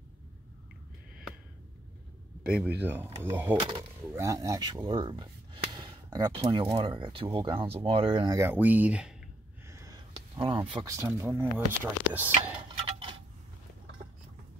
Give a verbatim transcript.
Baby, the, the whole actual herb. I got plenty of water. I got two whole gallons of water, and I got weed. Hold on, fuck, it's time to, I'm gonna strike this.